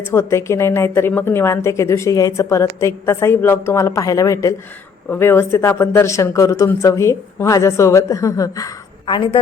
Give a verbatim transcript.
होते की नाही, नाहीतरी मग निवांत एके दिवशी यायचं परत, एक तासाही ब्लॉग तुम्हाला पाहायला भेटेल. व्यवस्थित आपण दर्शन करू तुमचंही माझ्यासोबत. आणि